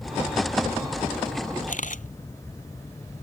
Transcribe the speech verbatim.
(no speech)